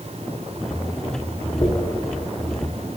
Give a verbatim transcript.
(no speech)